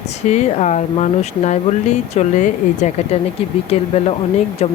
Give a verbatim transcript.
ছি আর মানুষ নাই বললেই চলে। এই জায়গাটা নাকি বিকেলবেলা অনেক জম